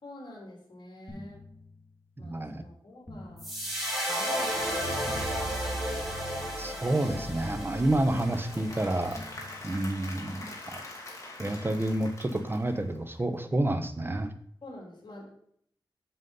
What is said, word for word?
そうなんですね。まあ、そはい。の方がいいですよね。そうですね。まあ、今の話聞いたら、うーん、エアタグもちょっと考えたけど、そうそうなんですね。そうなんです。まあ